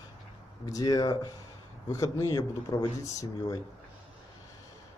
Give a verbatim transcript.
где выходные я буду проводить с семьей.